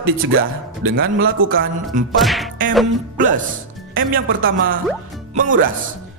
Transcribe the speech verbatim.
dicegah dengan melakukan empat M plus. M yang pertama, menguras.